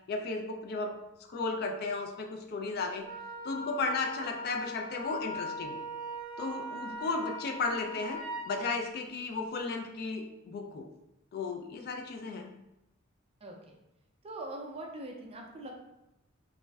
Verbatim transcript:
या फ़ेसबुक जब आप स्क्रॉल करते हैं, उसपे कुछ स्टोरीज़ आ गई, तो उनको पढ़ना अच्छा लगता है बशर्ते वो इंटरेस्टिंग हो। तो उसको बच्चे पढ़ लेते हैं, बजाए इसके कि वो फुल लेंथ की बुक हो। तो ये सारी चीज़ें हैं। ओके। तो व्हाट डू यू थिंक आपको लग